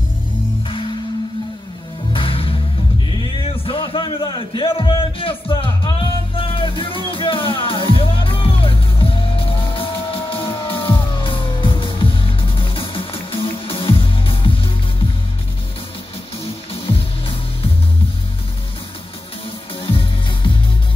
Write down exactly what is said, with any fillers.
И золотая медаль. Первое место Анна Деруга, Беларусь.